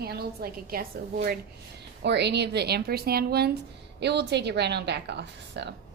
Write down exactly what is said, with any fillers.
handles like a gesso board or any of the ampersand ones, it will take it right on back off. So